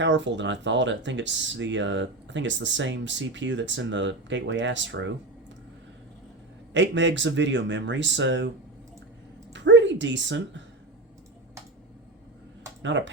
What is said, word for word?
powerful than I thought. I think it's the uh, I think it's the same C P U that's in the Gateway Astro. eight megs of video memory, so pretty decent. Not a